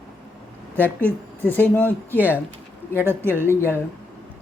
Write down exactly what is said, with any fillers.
தெற்கு திசை நோக்கிய இடத்தில் நீங்கள்